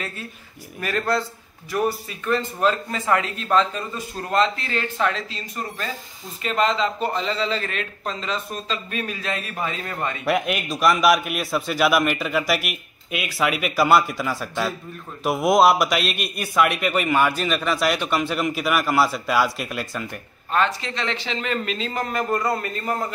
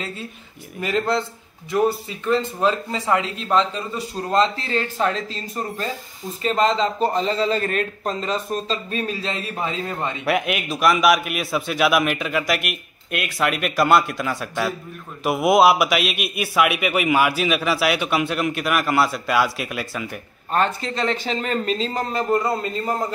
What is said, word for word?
मेरे पास जो sequence work में साड़ी की बात करूँ तो शुरुआती रेट साढ़े तीन सौ रुपए, उसके बाद आपको अलग अलग रेट पंद्रह सौ तक भी मिल जाएगी भारी में भारी। भैया एक दुकानदार के लिए सबसे ज्यादा मैटर करता है कि एक साड़ी पे कमा कितना सकता है, बिल्कुल। तो वो आप बताइए कि इस साड़ी पे कोई मार्जिन रखना चाहे तो कम से कम कितना कमा सकता है आज के कलेक्शन पे? आज के कलेक्शन में मिनिमम मैं बोल रहा हूँ मिनिमम